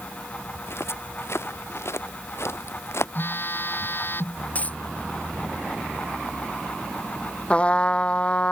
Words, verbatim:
Uh...